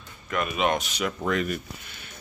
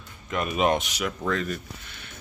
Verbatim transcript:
Got it all separated